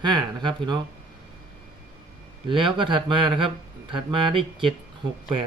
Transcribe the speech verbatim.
ห้านะครับพี่น้องแล้วก็ถัดมานะครับถัดมาได้เจ็ด หก แปด